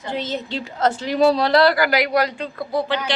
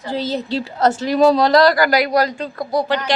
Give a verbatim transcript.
જોઈએ ગિફ્ટ અસલીમાં મળે કે નહીં મળતું પોપટ